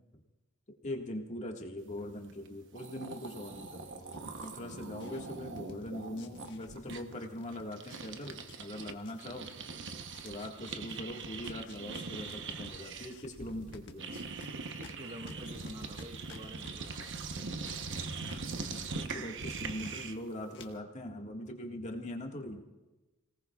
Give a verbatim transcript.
तो एक दिन पूरा चाहिए गोवर्धन के लिए, उस दिन को कुछ और नहीं करता। मथुरा से जाओगे सुबह, गोवर्धन घूमो। वैसे तो लोग परिक्रमा लगाते हैं पैदल, अगर लगाना चाहो तो रात को शुरू करो, पूरी रात लगाओ, सुबह तक खत्म हो जाती है। इक्कीस किलोमीटर की इक्कीस किलोमीटर की सुना था इसके बारे में। इक्कीस किलोमीटर लोग रात को लगाते हैं। अब अभी तो क्योंकि गर्मी है ना थोड़ी,